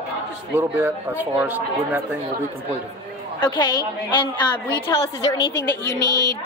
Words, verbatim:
a little bit as far as when that thing will be completed. Okay, and uh, will you tell us, is there anything that you need